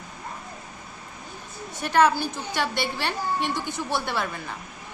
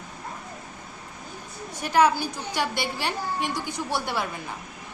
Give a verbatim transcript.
সেটা আপনি চুপচাপ দেখবেন, কিন্তু কিছু বলতে পারবেন না।